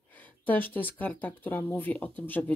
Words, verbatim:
Też to jest karta, która mówi o tym, żeby